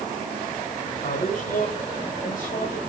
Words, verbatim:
Ouders of het school.